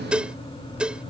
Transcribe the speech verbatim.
(no speech)